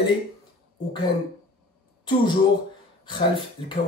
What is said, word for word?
وكان توجور خلف الكواليس.